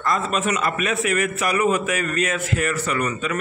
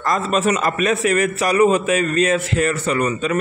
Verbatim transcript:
आजपासून आपल्या सेवेत चालू होतंय व्ही एस हेअर सलून। तर